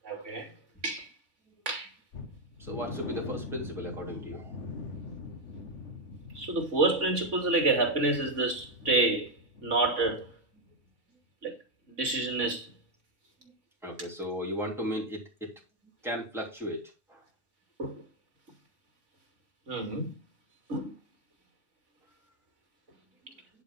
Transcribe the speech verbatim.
Okay. So, what should be the first principle according to you? So the first principle is like a happiness is the state, not a like decision is. Okay, so you want to mean it it can fluctuate. Hmm.